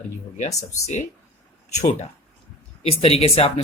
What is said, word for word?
ये हो गया सबसे छोटा। इस तरीके से आपने